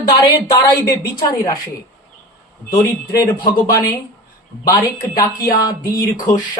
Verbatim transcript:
দ্বারে দাঁড়াইবে বিচারের আসে, দরিদ্রের ভগবানে বারেক ডাকিয়া দীর্ঘ